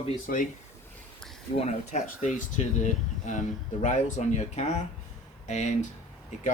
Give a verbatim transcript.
Obviously, you want to attach these to the, um, the rails on your car, and